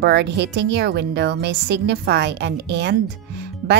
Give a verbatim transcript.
bird hitting your window may signify an end, but